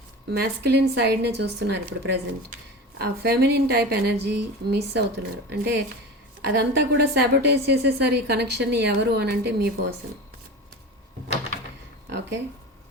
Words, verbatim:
Masculine సైడ్నే చూస్తున్నారు ఇప్పుడు present. ఆ ఫెమినిన్ టైప్ ఎనర్జీ మిస్ అవుతున్నారు. అంటే అదంతా కూడా సాబోటేజ్ చేసేసారు ఈ కనెక్షన్ని. ఎవరు అని అంటే మీ పర్సన్. ఓకే,